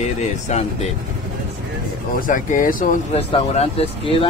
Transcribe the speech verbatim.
Interesante. O sea que esos restaurantes quedan